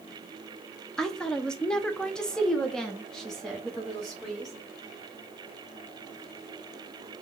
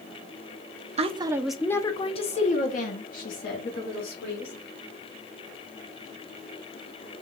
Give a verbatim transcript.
"I thought I was never going to see you again," she said with a little squeeze.